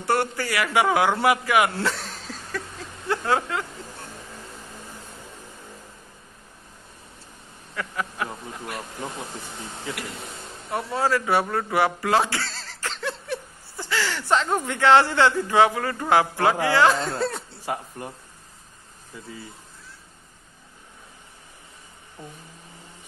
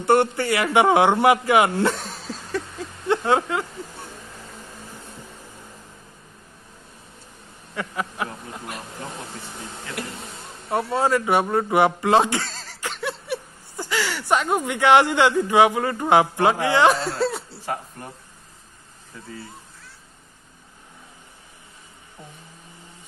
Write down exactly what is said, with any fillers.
Tuti yang terhormat kan. dua puluh dua blok lebih sedikit ya. Apa ini dua puluh dua blok? Sak kubikasi tadi dua puluh dua blok oh, ya. Sak blok. Jadi oh